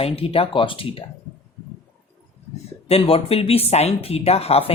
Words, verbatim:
sin theta cos theta. Then what will be sin theta half